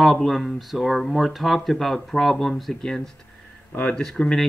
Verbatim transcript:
problems or more talked about problems against uh, discrimination